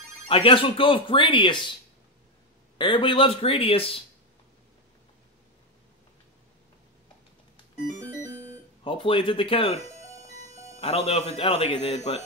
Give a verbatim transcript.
I guess we'll go with Gradius. Everybody loves Gradius. Hopefully it did the code. I don't know if it, I don't think it did, but